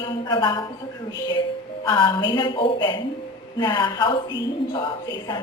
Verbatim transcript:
Yung trabaho ko sa cruise ship, uh, may nag-open na house cleaning job sa isang